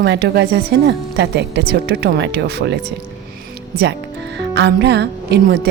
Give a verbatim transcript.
Tomato গাছ আছে না, তাতে একটা ছোট্ট টমেটোও ফলেছে। যাক, আমরা এর মধ্যে